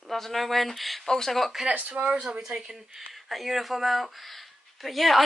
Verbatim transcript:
I don't know when. But also got cadets tomorrow, so I'll be taking that uniform out. But yeah, I